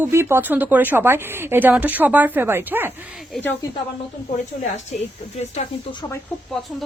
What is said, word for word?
খুবই পছন্দ করে সবাই, এই জামাটা সবার ফেভারিট। হ্যাঁ, এটাও কিন্তু আবার নতুন করে চলে আসছে, এই ড্রেসটা কিন্তু সবাই খুব পছন্দ